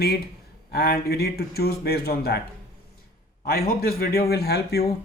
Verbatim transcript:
need, and you need to choose based on that. I hope this video will help you